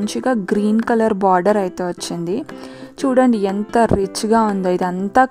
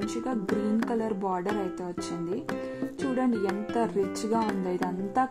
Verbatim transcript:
మంచిగా green colour border అయితే వచ్చింది. చూడండి ఎంత రిచ్గా ఉందో. ఇదంతా